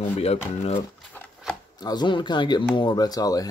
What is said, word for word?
I'm gonna be opening up. I was wanting to kind of get more, but that's all they have.